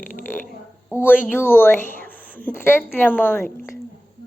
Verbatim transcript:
Ой-ой, це для маленьких.